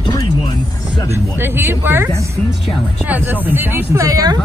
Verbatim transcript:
three one seven one. The Heat works. Has a C D player.